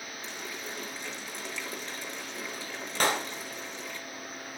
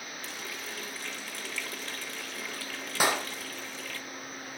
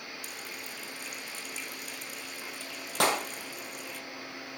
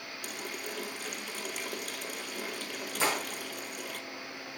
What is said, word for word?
(no speech)